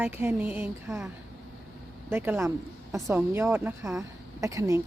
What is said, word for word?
ได้แค่นี้เองค่ะได้กระหล่ำมาสองยอดนะคะได้ขะแหนง